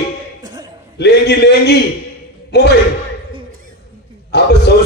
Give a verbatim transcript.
léegi léegi mu bay ab